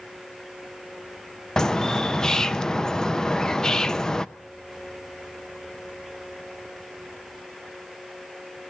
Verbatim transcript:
(no speech)